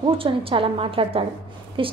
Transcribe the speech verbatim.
కూర్చొని చాలా మాట్లాడతాడు.